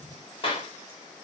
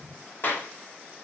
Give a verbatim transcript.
(no speech)